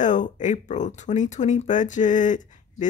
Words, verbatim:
So April twenty twenty budget. It